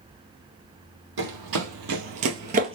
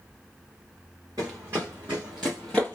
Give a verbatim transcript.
(no speech)